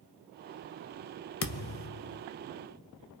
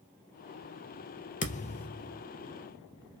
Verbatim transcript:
(no speech)